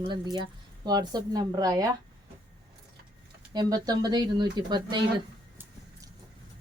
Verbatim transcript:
നിങ്ങൾ എന്ത് ചെയ്യുക, വാട്സപ്പ് നമ്പറായ എൺപത്തൊമ്പത് ഇരുന്നൂറ്റി പത്ത്